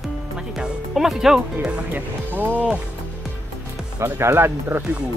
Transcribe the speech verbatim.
Masih jauh. Oh masih jauh? Iya lumayan. Oh. Kalau jalan terus itu